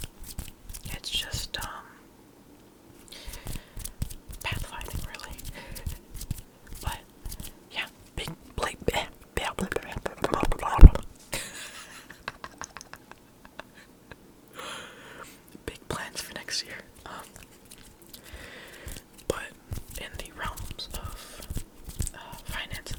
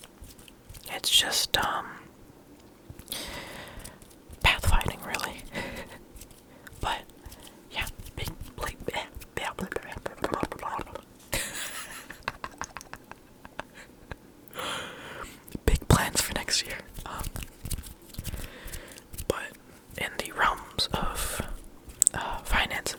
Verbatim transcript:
It's just, um, pathfinding, really. But, yeah, big, big, big plans for next year. Um, but in the realms of uh, finance,